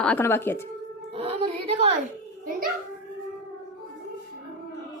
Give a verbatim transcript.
এখনো বাকি আছে।